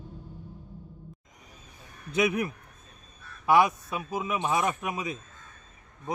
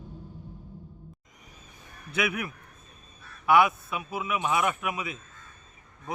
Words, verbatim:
जय भीम। आज संपूर्ण महाराष्ट्रामध्ये